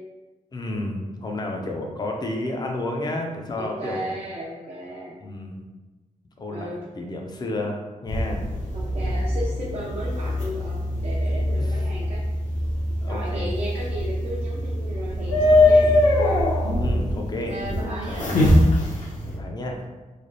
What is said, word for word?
Ừm, hôm nào mà kiểu có tí ăn uống nhá, để cho Ok, kiểu ok. ừm, ôn lại Ừ, kỷ niệm xưa nha. ok. Ship- shipper mới gọi tôi rồi, để để tôi lấy hàng cái. Rồi Ok. hẹn nha, có gì là cứ nhắn tin rồi hẹn sau nha. Ừm, ok. Ok, bye bye nha. Bye bye nha.